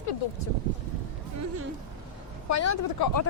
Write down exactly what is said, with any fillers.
Піддубців. Угу. Поняла? Типу така,